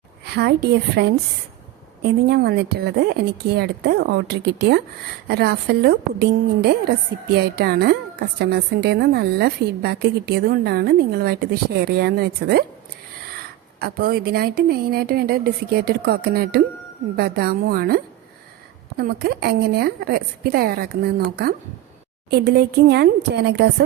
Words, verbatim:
Hi dear friends, ഇന്ന് ഞാൻ വന്നിട്ടുള്ളത് എനിക്ക് അടുത്ത് ഓർഡർ കിട്ടിയ റാഫല്ലോ പുഡിങ്ങിൻ്റെ റെസിപ്പി ആയിട്ടാണ്. കസ്റ്റമേഴ്സിൻ്റെ നിന്ന് നല്ല ഫീഡ്ബാക്ക് കിട്ടിയത് കൊണ്ടാണ് നിങ്ങളുമായിട്ട് ഇത് ഷെയർ ചെയ്യാമെന്ന് വെച്ചത്. അപ്പോൾ ഇതിനായിട്ട് മെയിനായിട്ട് വേണ്ടത് ഡെസിക്കേറ്റഡ് കോക്കനട്ടും ബദാമുമാണ്. നമുക്ക് എങ്ങനെയാണ് റെസിപ്പി തയ്യാറാക്കുന്നത് നോക്കാം. ഇതിലേക്ക് ഞാൻ ചൈന ഗ്രാസ്